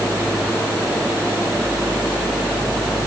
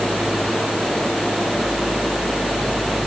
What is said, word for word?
(no speech)